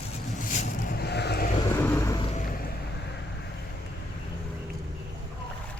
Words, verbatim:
(no speech)